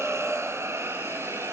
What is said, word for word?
(no speech)